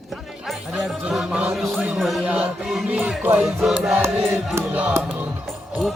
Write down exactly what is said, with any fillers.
মানুষ হইয়া তুমি কয়জনারে দিলাম